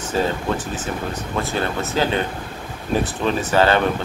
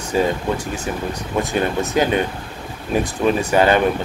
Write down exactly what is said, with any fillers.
Portuguese embassy, Portugal embassy, and uh, next one is Arab embassy.